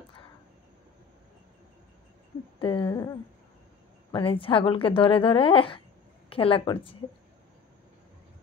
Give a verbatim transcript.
মানে ছাগলকে ধরে ধরে খেলা করছে।